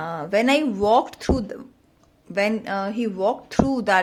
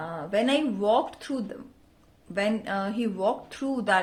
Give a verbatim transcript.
Uh, when I walked through the, when uh, he walked through that